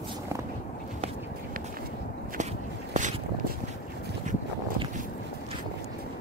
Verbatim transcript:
(no speech)